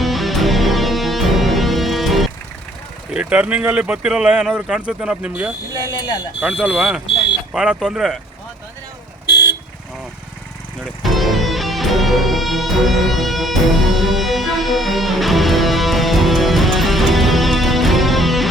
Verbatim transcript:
ಈ ಟರ್ನಿಂಗ್ ಅಲ್ಲಿ ಬರ್ತಿರಲ್ಲ ಏನಾದ್ರು ಕಾಣಿಸುತ್ತೇನಪ್ಪ ನಿಮ್ಗೆ? ಕಾಣಿಸಲ್ವಾ? ಭಾಳ ತೊಂದರೆ. ಹಾಂ ನೋಡಿ,